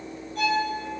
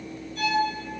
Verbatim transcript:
(no speech)